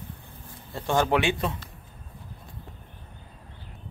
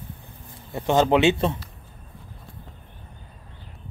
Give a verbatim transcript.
estos arbolitos.